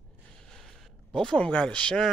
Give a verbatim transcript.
Both of them got a shine.